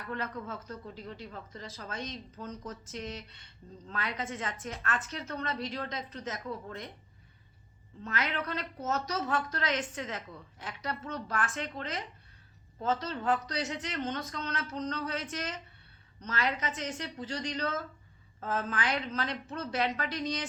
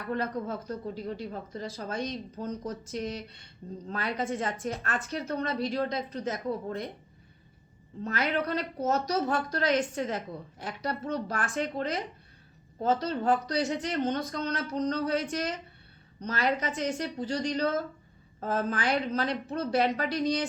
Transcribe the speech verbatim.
লাখো লাখো ভক্ত, কোটি কোটি ভক্তরা সবাই ফোন করছে, মায়ের কাছে যাচ্ছে। আজকের তোমরা ভিডিওটা একটু দেখো ওপরে, মায়ের ওখানে কত ভক্তরা এসছে দেখো, একটা পুরো বাসে করে কত ভক্ত এসেছে, মনস্কামনা পূর্ণ হয়েছে, মায়ের কাছে এসে পুজো দিল। মায়ের মানে পুরো ব্যান্ড পার্টি নিয়ে